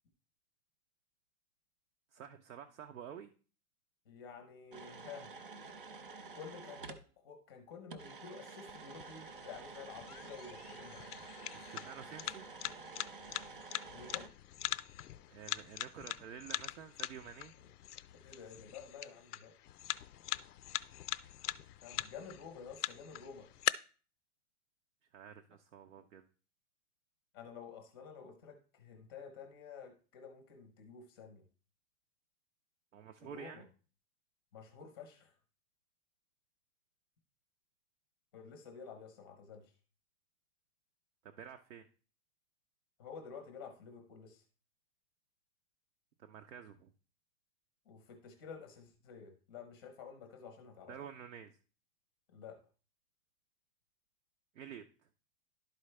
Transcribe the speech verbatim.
صاحب صلاح صاحبه قوي. يعني ها، كل كان كان كل ما بيديله اسيست بيروح يدي عليه زي العصفوره ويحتفل معاه. ستيفانو سينسي. ايوه. آه، نيكولا باريلا مثلا، ساديو ماني. ايه ده ايه ده؟ لا لا يا عم لا. يعني جامد روبر يا اسطى، جامد روبر. مش عارف اصلا والله بجد. انا لو اصلا انا لو قلت لك هنتايه تانية كده ممكن تجيبه في ثانيه. هو مشهور يعني. روما، مشهور فشخ. لسه بيلعب لسه ما اعتزلش. طب بيلعب فين؟ هو دلوقتي بيلعب في ليفربول لسه. طب مركزه؟ وفي التشكيله الاساسيه. لا مش هينفع اقول مركزه عشان هتعرفه. داروين نونيز. لا. إليوت.